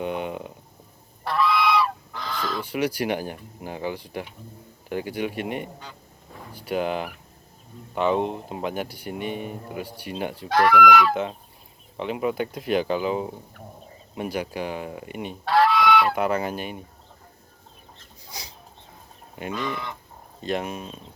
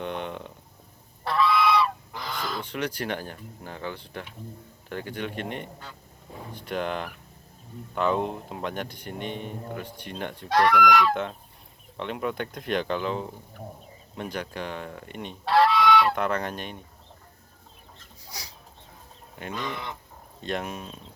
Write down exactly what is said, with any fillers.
sulit jinaknya. Nah, kalau sudah dari kecil gini sudah tahu tempatnya di sini, terus jinak juga sama kita. Paling protektif ya kalau menjaga ini apa, tarangannya ini. Nah, ini yang